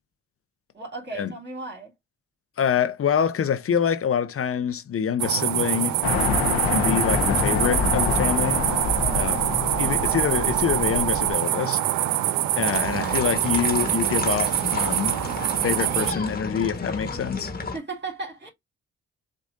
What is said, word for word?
Well, okay, And tell me why. uh, well, because I feel like a lot of times the youngest sibling can be like the favorite of the family. Um, either it's either it's either the youngest or the oldest, uh, and I feel like you you give off um, favorite person energy, if that makes sense.